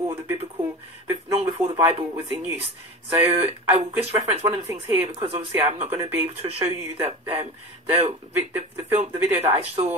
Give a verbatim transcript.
before the biblical, long before the Bible was in use. So I will just reference one of the things here, because obviously I'm not going to be able to show you that um, the, the the film, the video that I saw